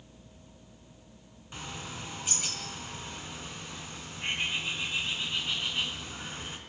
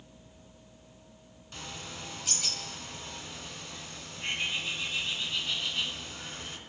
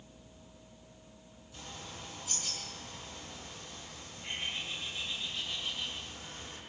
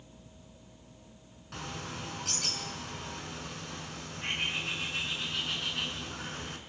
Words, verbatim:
(no speech)